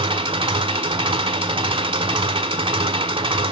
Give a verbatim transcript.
(no speech)